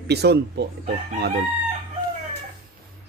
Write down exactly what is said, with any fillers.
Pison po ito mga idol.